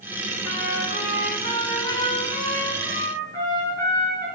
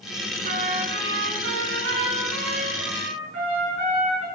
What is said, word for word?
(no speech)